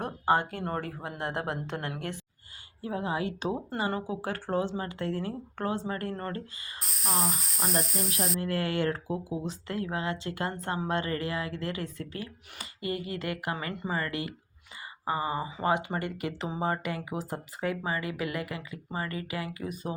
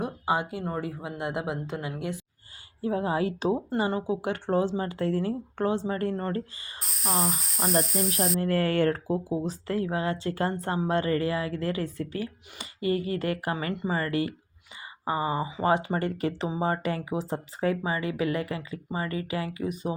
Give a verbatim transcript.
ಹಾಕಿ ನೋಡಿ ಒಂದಾದ ಬಂತು ನನಗೆ. ಇವಾಗ ಆಯಿತು, ನಾನು ಕುಕ್ಕರ್ ಕ್ಲೋಸ್ ಮಾಡ್ತಾಯಿದ್ದೀನಿ. ಕ್ಲೋಸ್ ಮಾಡಿ ನೋಡಿ ಒಂದು ಹತ್ತು ನಿಮಿಷ ಆದಮೇಲೆ ಎರಡು ಕೂಗು ಕೂಗಿಸ್ದೆ. ಇವಾಗ ಚಿಕನ್ ಸಾಂಬಾರು ರೆಡಿ ಆಗಿದೆ. ರೆಸಿಪಿ ಹೇಗಿದೆ ಕಮೆಂಟ್ ಮಾಡಿ. ವಾಚ್ ಮಾಡಿದ್ದಕ್ಕೆ ತುಂಬ ಥ್ಯಾಂಕ್ ಯು. ಸಬ್ಸ್ಕ್ರೈಬ್ ಮಾಡಿ, ಬೆಲ್ಲೈಕನ್ ಕ್ಲಿಕ್ ಮಾಡಿ. Thank you so